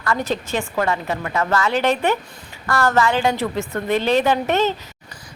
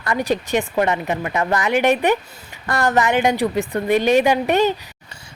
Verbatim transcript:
అని చెక్ చేసుకోవడానికి అనమాట. వ్యాలిడ్ అయితే వ్యాలిడ్ అని చూపిస్తుంది, లేదంటే